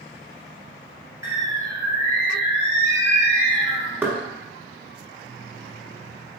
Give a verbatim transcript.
(no speech)